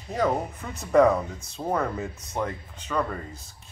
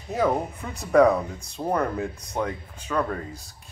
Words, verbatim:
you know, fruits abound. It's warm. It's like strawberries.